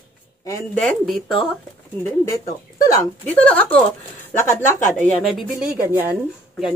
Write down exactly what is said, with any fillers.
And then, dito. And then, dito. Ito lang. Dito lang ako. Lakad-lakad. Ayan, may bibili. Ganyan. Ganyan.